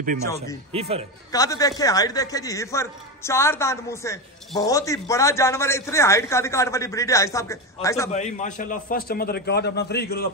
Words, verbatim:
चौगी हीफर कद देखे हाइट देखे जी हीफर चार दांत मुंह से बहुत ही बड़ा जानवर इतने हाइट कद काट वाली ब्रीड है भाई साहब के भाई माशाल्लाह फर्स्ट मदर रिकॉर्ड अपना तीन किलो